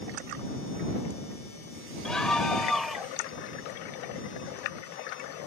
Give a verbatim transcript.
(no speech)